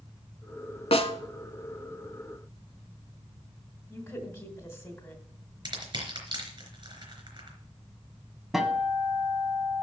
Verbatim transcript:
You couldn't keep it a secret.